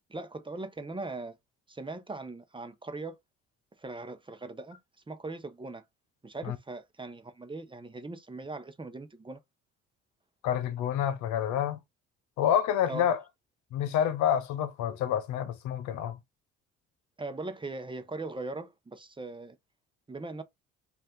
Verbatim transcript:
لا، كنت اقول لك ان انا سمعت عن عن قريه في الغر... في الغردقه اسمها قريه الجونه. مش اه. عارف ه- يعني هم ليه، يعني هي دي مسميه على اسم مدينه الجونه. قرية الجونة في الغردقة. هو اه كده اه. هتلاقي. مش عارف بقى صدف ولا تشابه أسماء، بس ممكن اه. آه، بقول لك هي هي قريه صغيره بس، آه، بما انها